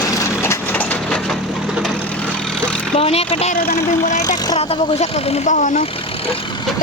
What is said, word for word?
भावाने एका टायरात आणि बिंगोला ट्रॅक्टर आता बघू शकता तुम्ही भावानं